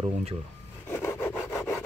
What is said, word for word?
baru muncul.